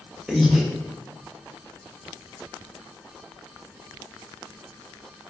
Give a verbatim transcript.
Ih.